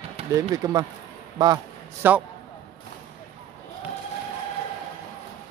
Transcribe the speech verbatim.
đến Vietcombank. Ba, sáu.